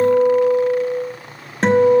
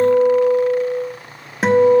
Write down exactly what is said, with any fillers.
(no speech)